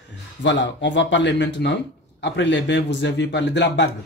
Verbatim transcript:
Voilà, on va parler maintenant. Après les bains, vous avez parlé de la barbe.